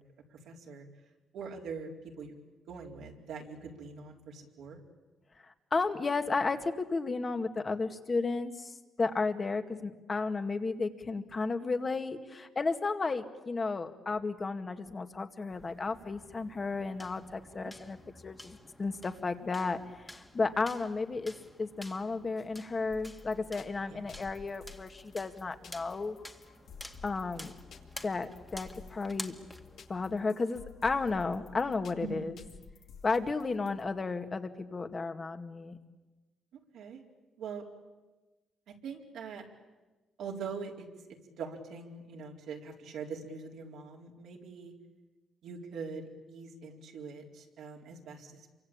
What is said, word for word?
a professor or other people you're going with that you could lean on for support? Um, yes, I, I typically lean on with the other students that are there because I don't know, maybe they can kind of relate. And it's not like, you know, I'll be gone and I just won't talk to her. Like I'll FaceTime her and I'll text her, send her pictures and stuff like that. But I don't know, maybe it's it's the mama bear in her. Like I said, and I'm in an area where she does not know um that that could probably bother her because it's I don't know. I don't know what it is. But I do lean on other other people that are around me. Okay. Well, I think that although it- it's it's daunting, you know, to have to share this news with your mom, maybe you could ease into it um, as best as